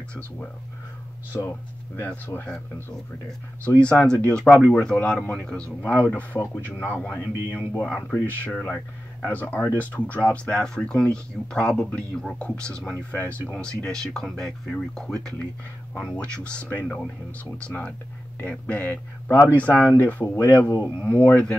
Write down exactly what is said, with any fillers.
as well. So that's what happens over there. So he signs a deal. It's probably worth a lot of money, because why would the fuck would you not want N B A Youngboy? I'm pretty sure, like, as an artist who drops that frequently, you probably recoups his money fast. You're gonna see that shit come back very quickly on what you spend on him, so it's not that bad. Probably signed it for whatever more than